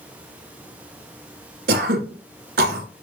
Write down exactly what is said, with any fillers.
(no speech)